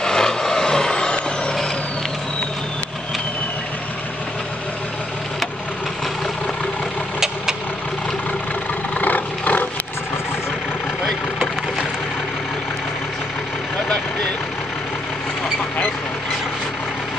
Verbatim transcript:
Right. Right back to bed. Oh, fuck,